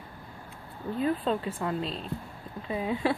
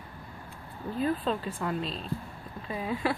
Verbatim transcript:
You focus on me, okay?